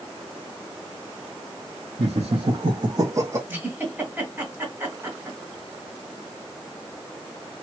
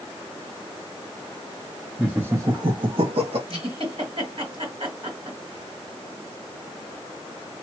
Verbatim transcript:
(no speech)